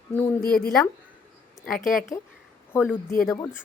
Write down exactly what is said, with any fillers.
নুন দিয়ে দিলাম, একে একে হলুদ দিয়ে দেবো